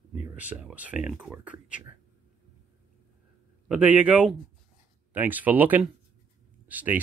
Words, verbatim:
Nerosaurus Fancore creature. But there you go. Thanks for looking. Stay